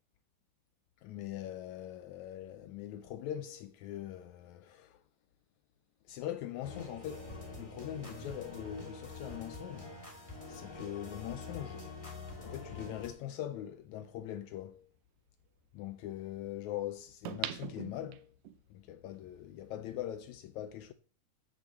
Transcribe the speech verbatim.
Mais, euh, mais le problème, c'est que. euh, C'est vrai que mensonge, en fait, le problème de dire de, de sortir un mensonge, c'est que le mensonge, en fait, tu deviens responsable d'un problème, tu vois. Donc, euh, genre, c'est une action qui est mal. Donc, il n'y a pas de, y a pas de débat là-dessus, c'est pas quelque chose.